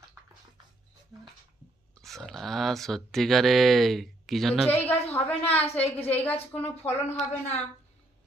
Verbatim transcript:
শালা সত্যিকারে কি জন্য সেই গাছ হবে না, সেই যেই গাছ কোনো ফলন হবে না।